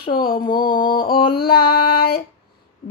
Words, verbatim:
সমলায়